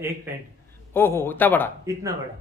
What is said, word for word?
एक पेंट। ओहो इतना बड़ा, इतना बड़ा।